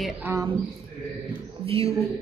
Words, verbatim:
um, view